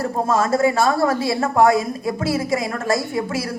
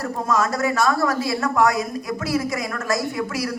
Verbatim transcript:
இருப்போமா ஆண்டவரே, நாங்கள் வந்து என்னப்பா என் எப்படி இருக்கிறேன், என்னோட லைஃப் எப்படி இருந்து